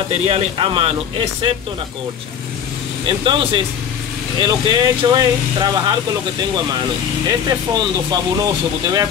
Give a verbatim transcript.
materiales a mano, excepto la corcha. Entonces, eh, lo que he hecho es trabajar con lo que tengo a mano. Este fondo fabuloso que usted vea